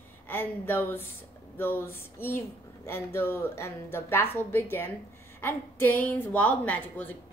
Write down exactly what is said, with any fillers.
and those those eve and the and the battle began. And Dane's wild magic was